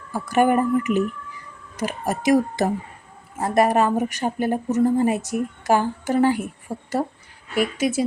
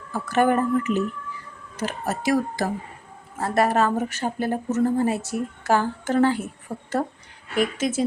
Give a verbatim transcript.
अकरा वेळा म्हटली तर अतिउत्तम. आता रामरक्षा आपल्याला पूर्ण म्हणायची का तर नाही, फक्त एक ते जे